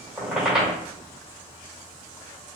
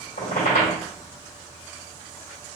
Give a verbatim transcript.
(no speech)